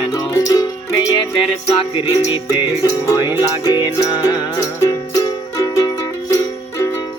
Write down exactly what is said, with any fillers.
মেয়েদের চাকরি নিতে ভয় লাগে না।